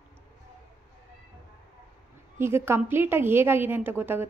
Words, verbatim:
ಈಗ ಕಂಪ್ಲೀಟಾಗಿ ಹೇಗಾಗಿದೆ ಅಂತ ಗೊತ್ತಾಗುತ್ತೆ.